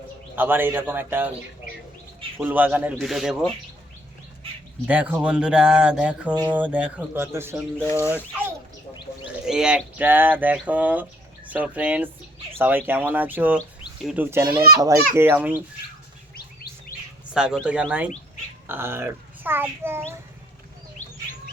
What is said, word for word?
আবার এইরকম একটা ফুল বাগানের ভিডিও দেব। দেখো বন্ধুরা, দেখো দেখো কত সুন্দর এই একটা, দেখো। সো ফ্রেন্ডস, সবাই কেমন আছো? ইউটিউব চ্যানেলে সবাইকে আমি স্বাগত জানাই। আর